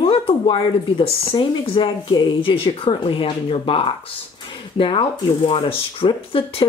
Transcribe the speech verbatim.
You want the wire to be the same exact gauge as you currently have in your box. Now you want to strip the tip